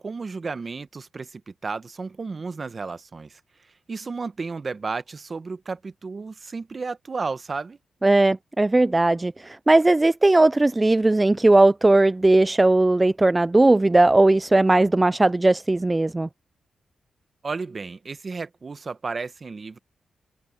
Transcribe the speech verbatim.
como julgamentos precipitados são comuns nas relações. Isso mantém um debate sobre o capítulo sempre atual, sabe? É, é verdade. Mas existem outros livros em que o autor deixa o leitor na dúvida, ou isso é mais do Machado de Assis mesmo? Olhe bem, esse recurso aparece em livros